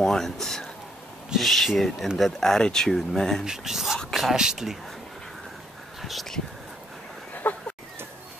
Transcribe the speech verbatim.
once. Just shit and that attitude, man. Just costly. Costly.